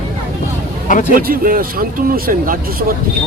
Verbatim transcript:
বলছি শান্তনু সেন রাজ্যসভার থেকে